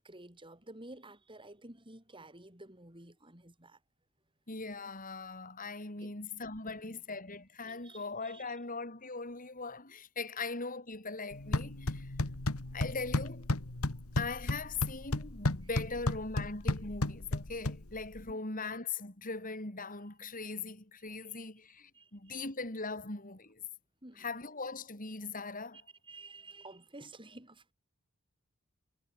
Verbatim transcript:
great job. The male actor, I think he carried the movie on his back. Yeah, I mean, somebody said it. Thank God I'm not the only one. Like, I know people like me. I'll tell you, I have seen better romantic movies, okay? Like romance driven down crazy, crazy, deep in love movies. Hmm. Have you watched Veer Zara? Obviously, of